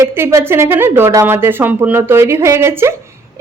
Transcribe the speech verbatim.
দেখতেই পাচ্ছেন এখানে ডোটা আমাদের সম্পূর্ণ তৈরি হয়ে গেছে।